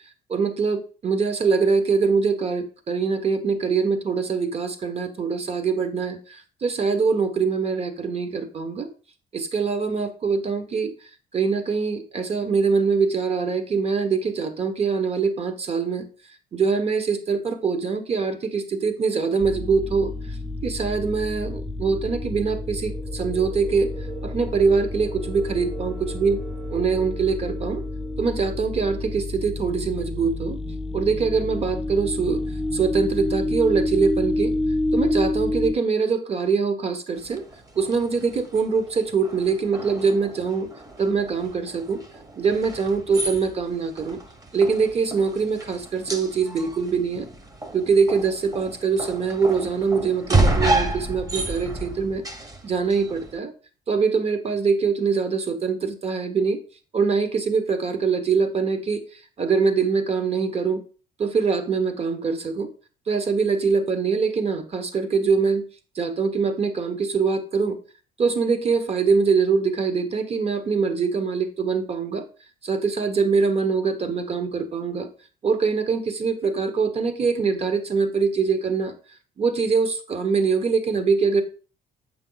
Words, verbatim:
और मतलब मुझे ऐसा लग रहा है कि अगर मुझे कार कहीं न कहीं अपने करियर में थोड़ा-सा विकास करना है, थोड़ा-सा आगे बढ़ना है, तो शायद वो नौकरी में मैं रहकर नहीं कर पाऊँगा। इसके अलावा मैं आपको बताऊँ कि कहीं न कहीं ऐसा मेरे मन में विचार आ रहा है कि मैं देखिए चाहता हूँ कि आने वाले पाँच साल में जो है मैं इस स्तर पर पहुँच जाऊँ कि आर्थिक स्थिति इतनी ज़्यादा मजबूत हो कि शायद मैं वो होता है ना कि बिना किसी समझौते के अपने परिवार के लिए कुछ भी खरीद पाऊँ, कुछ भी उन्हें उनके लिए कर पाऊँ। तो मैं चाहता हूँ कि आर्थिक स्थिति थोड़ी-सी मजबूत हो। और देखिए अगर मैं बात करूँ स्व स्वतंत्रता की और लचीलेपन की, तो मैं चाहता हूँ कि देखिए मेरा जो कार्य हो ख़ासकर से, उसमें मुझे देखिए पूर्ण रूप से छूट मिले कि मतलब जब मैं चाहूँ तब मैं काम कर सकूँ, जब मैं चाहूँ तो तब मैं काम ना करूँ। लेकिन देखिए इस नौकरी में ख़ासकर से वो चीज़ बिल्कुल भी नहीं है, क्योंकि देखिए दस से पाँच का जो समय है वो रोज़ाना मुझे मतलब अपने ऑफ़िस में, अपने कार्यक्षेत्र में जाना ही पड़ता है। तो अभी तो मेरे पास देखिए उतनी ज़्यादा स्वतंत्रता है भी नहीं और ना ही किसी भी प्रकार का लचीलापन है कि अगर मैं दिन में काम नहीं करूँ, तो फिर रात में मैं काम कर सकूँ। तो ऐसा भी लचीलापन नहीं है, लेकिन हाँ, ख़ास करके जो मैं चाहता हूँ कि मैं अपने काम की शुरुआत करूँ, तो उसमें देखिए फ़ायदे मुझे ज़रूर दिखाई देते हैं कि मैं अपनी मर्ज़ी का मालिक तो बन पाऊँगा, साथ ही साथ जब मेरा मन होगा तब मैं काम कर पाऊँगा। और कहीं न कहीं किसी भी प्रकार का होता है ना कि एक निर्धारित समय पर ही चीज़ें करना, वो चीज़ें उस काम में नहीं होगी, लेकिन अभी की अगर